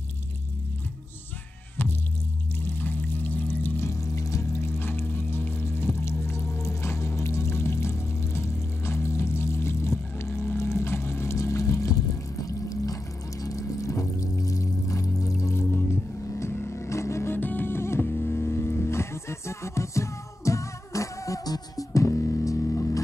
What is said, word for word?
This is how it's over.